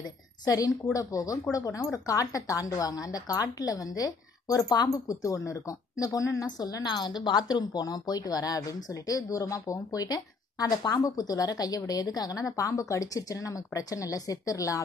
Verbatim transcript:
சரின்னு கூட போகும். கூட போனால் ஒரு காட்டை தாண்டுவாங்க. அந்த காட்டில் வந்து ஒரு பாம்பு புத்து ஒன்று இருக்கும். இந்த பொண்ணு என்ன சொல்ல, நான் வந்து பாத்ரூம் போனோம் போயிட்டு வரேன் அப்படின்னு சொல்லிட்டு தூரமாக போகும். போயிட்டு அந்த பாம்பு புத்துள்ளார கையை விட எதுக்காகனா அந்த பாம்பு கடிச்சிருச்சுன்னா நமக்கு பிரச்சனை இல்லை, செத்துடலாம்